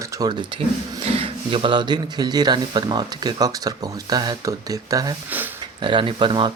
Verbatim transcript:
छोड़ दी थी। जब अलाउद्दीन खिलजी रानी पद्मावती के कक्ष पर पहुंचता है तो देखता है रानी पद्मावती